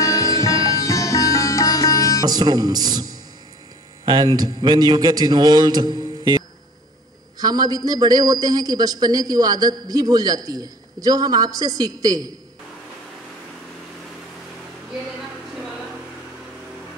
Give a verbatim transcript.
classrooms, and when you get involved in... हम अब इतने बड़े होते हैं कि बचपने की वो आदत भी भूल जाती है जो हम आपसे सीखते हैं।